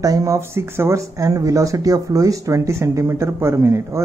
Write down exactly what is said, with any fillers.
time of six hours and velocity of flow is twenty centimeter per minute. और